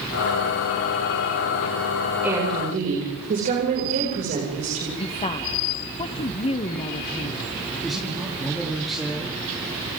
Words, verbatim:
And indeed, his government did present this to be fact. What do you know of him? Is he not one of themselves?